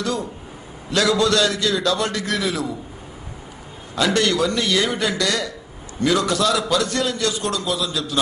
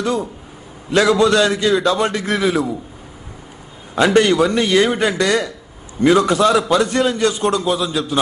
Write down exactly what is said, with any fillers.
లేకపోతే ఆయనకి డబల్ డిగ్రీలు లేవు. అంటే ఇవన్నీ ఏమిటంటే మీరు ఒక్కసారి పరిశీలన చేసుకోవడం కోసం చెప్తున్నారు.